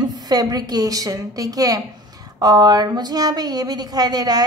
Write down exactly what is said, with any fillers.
Fabrication, ठीक है। और मुझे यहाँ पे ये भी दिखाई दे रहा है